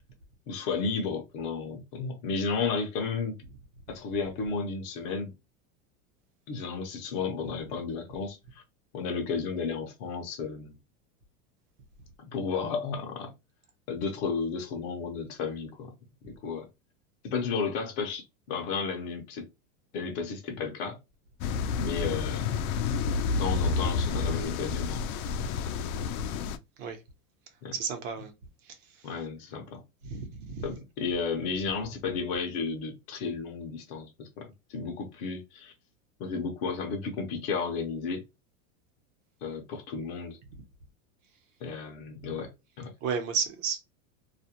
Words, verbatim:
ou soit libre pendant pendant mais généralement, on arrive quand même à trouver un peu moins d'une semaine. Généralement, c'est souvent pendant les périodes de vacances, on a l'occasion d'aller en France, heu, pour voir, heu, d'autres d'autres membres de notre famille, quoi. Du coup, heu, c'est pas toujours le cas, c'est pas ch bah, vraiment l'année c'est l'année passée, c'était pas le cas, mais heu, de temps en temps, lorsqu'on a la bonne occasion. Oui, Ouais, c'est sympa, ouais. ouais, c'est sympa. Top et heu, mais généralement, c'est pas des voyages de de très longue distance parce que c'est beaucoup plus c'est beaucoup c'est un peu plus compliqué à organiser, heu, pour tout le monde et hem et ouais, ouais. Ouais, moi, c'est c'est